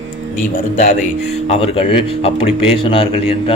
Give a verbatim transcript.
நீ வருந்தாதே. அவர்கள் அப்படி பேசினார்கள் என்றால்